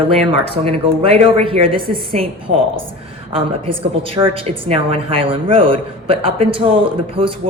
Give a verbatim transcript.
landmark. So I'm going to go right over here. This is Saint Paul's um, Episcopal Church. It's now on Highland Road, but up until the post-war